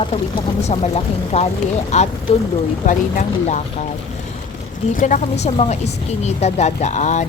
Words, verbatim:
Tawid na kami sa malaking kalye at tuloy pa rin ang lakad. Dito na kami sa mga iskinita dadaan.